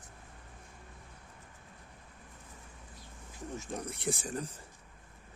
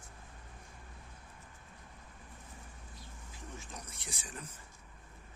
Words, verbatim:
Uçlarını keselim.